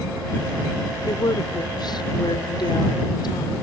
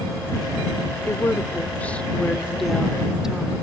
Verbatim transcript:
The verticals were in reality comics.